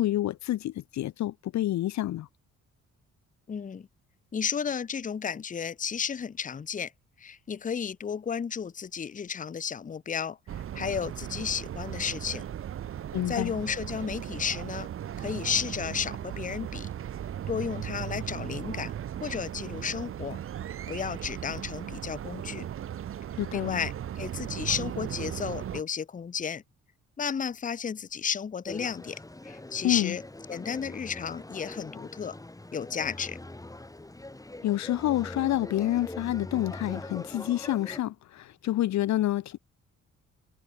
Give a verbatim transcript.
于我自己的节奏，不被影响呢？嗯，你说的这种感觉其实很常见。你可以多关注自己日常的小目标，还有自己喜欢的事情。明白。在用社交媒体时呢，可以试着少和别人比，多用它来找灵感或者记录生活，不要只当成比较工具。知道了。另外，给自己生活节奏留些空间，慢慢发现自己生活的亮点。其嗯。实，简单的日常也很独特，有价值。有时候刷到别人发的动态很积极向上，就会觉得呢挺